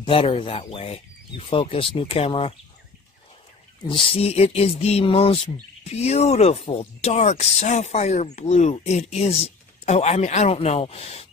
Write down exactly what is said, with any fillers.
better that way. You focus, new camera. You see, it is the most beautiful dark sapphire blue. It is, oh, I mean, I don't know.